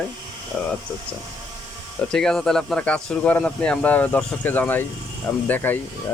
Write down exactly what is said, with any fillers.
আচ্ছা আচ্ছা, তো ঠিক আছে, তাহলে আপনারা কাজ শুরু করেন আপনি, আমরা দর্শককে জানাই, আমি দেখাই।